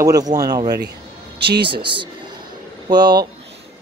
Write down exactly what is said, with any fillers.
I would have won already. Jesus. Well...